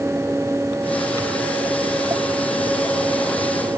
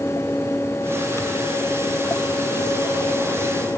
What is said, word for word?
(no speech)